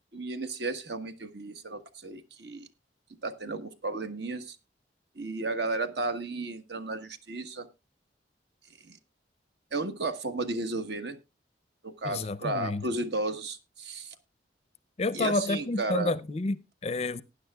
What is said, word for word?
O I N S S, realmente eu vi essa notícia aí, que está tendo alguns probleminhas e a galera tá ali entrando na justiça. E é a única forma de resolver, né? No caso, para Exatamente. os idosos. Eu E estava até assim, pensando cara, aqui, é,